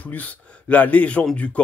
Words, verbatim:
plus la légende du corps.